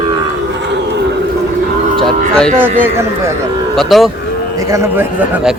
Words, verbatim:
কত? একানব্বই হাজার।